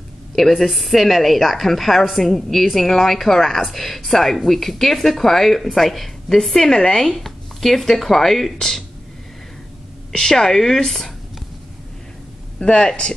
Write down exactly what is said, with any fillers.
It was a simile, that comparison using like or as. So we could give the quote and say, the simile, give the quote, shows that